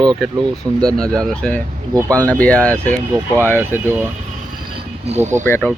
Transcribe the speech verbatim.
તો કેટલું સુંદર નજારો છે. ગોપાલને બી આવ્યા છે, ગોપો આવ્યો છે. જો ગોપો પેટ્રોલ